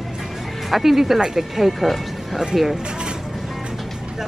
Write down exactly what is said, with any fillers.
I think these are like the K cups up here.